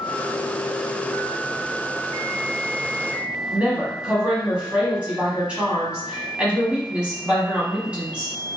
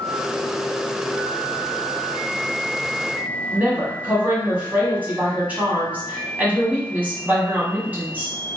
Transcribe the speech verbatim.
never covering her frailty by her charms, and her weakness by her omnipotence.